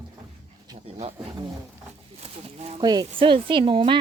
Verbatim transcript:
ข่อยซื้อสิหนูมา